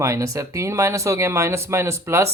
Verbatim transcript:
minus है, तीन minus हो गया, माइनस माइनस प्लस